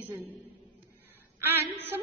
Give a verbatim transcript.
And some